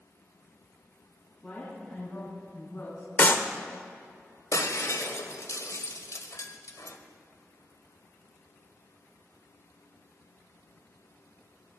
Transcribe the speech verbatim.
Right and wrong reverse.